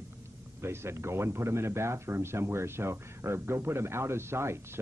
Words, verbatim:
They said, go and put them in a bathroom somewhere, so, or go put them out of sight. So